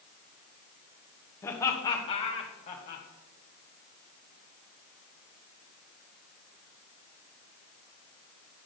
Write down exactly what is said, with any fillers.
(no speech)